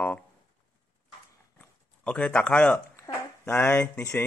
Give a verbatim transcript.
好 ，OK， 打开了。来，你选